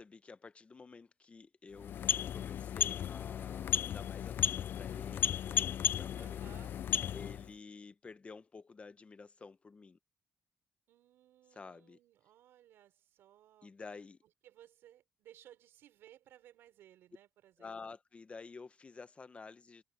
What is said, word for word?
percebi que a partir do momento que eu comecei a dar mais atenção pra ele, ele perdeu um pouco da admiração por mim, sabe? Hum, olha só. E daí, Porque você deixou de se ver pra ver mais ele, né, por exemplo. exato, e daí eu fiz essa análise